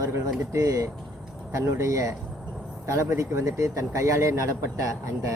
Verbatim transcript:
அவர்கள் வந்துட்டு தன்னுடைய தளபதிக்கு வந்துட்டு தன் கையாலே நடப்பட்ட அந்த